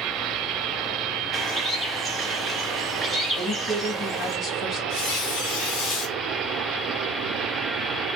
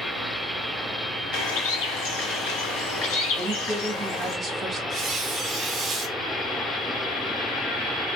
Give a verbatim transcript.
Are you kidding me? I was first.